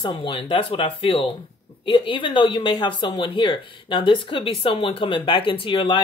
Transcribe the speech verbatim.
someone. That's what I feel. Even though you may have someone here. Now, this could be someone coming back into your life.